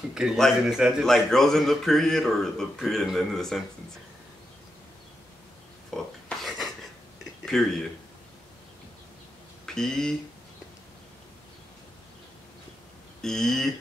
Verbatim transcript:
Could you like, use it in a sentence? Like girls in the period or the period in the end of the sentence? Fuck. Period. P. E.